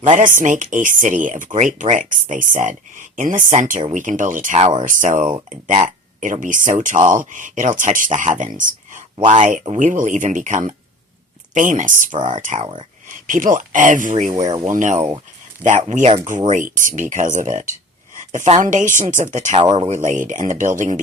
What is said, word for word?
"Let us make a city of great bricks," they said. "In the center we can build a tower so that it'll be so tall it'll touch the heavens. Why, we will even become famous for our tower. People everywhere will know that we are great because of it." The foundations of the tower were laid, and the building